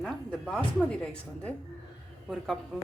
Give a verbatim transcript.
இந்த பாஸ்மதி ரைஸ் வந்து ஒரு கப்